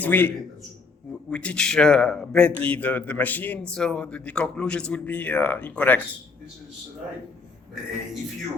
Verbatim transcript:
we we teach uh, badly the, the machine, so the, the conclusions will be uh, incorrect. This is right. Uh, if you